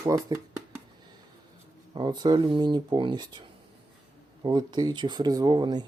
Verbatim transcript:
пластик. А оце алюміній повністю. Литий чи фрезований.